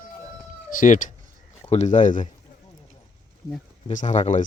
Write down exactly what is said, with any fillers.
शेठ खोली जायचं आहे बेस हराकलाय